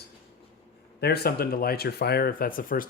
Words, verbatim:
There's something to light your fire if that's the first